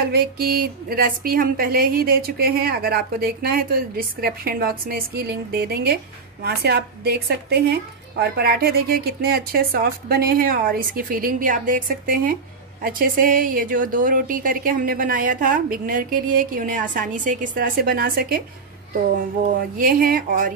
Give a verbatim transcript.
हलवे की रेसिपी हम पहले ही दे चुके हैं, अगर आपको देखना है तो डिस्क्रिप्शन बॉक्स में इसकी लिंक दे देंगे, वहाँ से आप देख सकते हैं। और पराठे देखिए कितने अच्छे सॉफ्ट बने हैं और इसकी फीलिंग भी आप देख सकते हैं अच्छे से। ये जो दो रोटी करके हमने बनाया था बिगनर के लिए कि उन्हें आसानी से किस तरह से बना सके, तो वो ये हैं। और